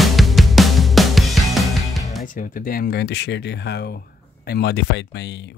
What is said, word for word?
Alright, so today I'm going to share you how I modified my